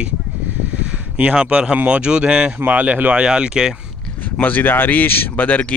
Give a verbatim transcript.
यहाँ पर हम मौजूद हैं माल अहल व अयाल के मस्जिद आरिश बदर की